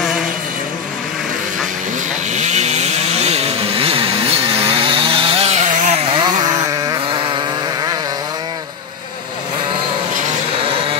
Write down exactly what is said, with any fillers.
(no speech)